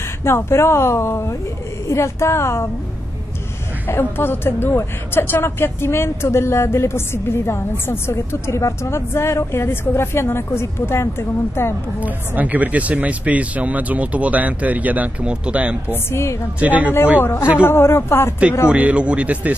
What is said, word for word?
No, però in realtà è un po' tutte e due, c'è, c'è un appiattimento del, delle possibilità, nel senso che tutti ripartono da zero e la discografia non è così potente come un tempo, forse. Anche perché se MySpace è un mezzo molto potente richiede anche molto tempo. Sì, è un lavoro, è un lavoro a parte. Te curi, lo curi te stesso?